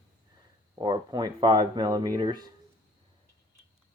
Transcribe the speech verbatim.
or zero point five millimeters.